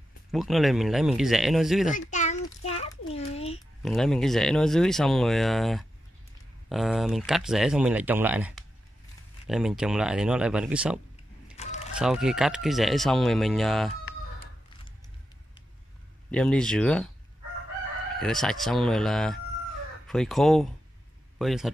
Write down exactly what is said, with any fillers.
Quất nó lên, mình lấy mình cái rễ nó ở dưới thôi. Mình lấy mình cái rễ nó ở dưới xong rồi à, à, mình cắt rễ xong mình lại trồng lại này. Đây mình trồng lại thì nó lại vẫn cứ sống. Sau khi cắt cái rễ xong rồi mình à, đem đi rửa. Rửa sạch xong rồi là phơi khô. Phơi thật